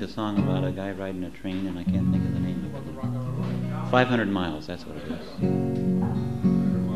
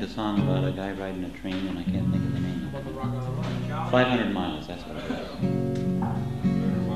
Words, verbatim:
A song about a guy riding a train, and I can't think of the name. five hundred miles, that's what it is.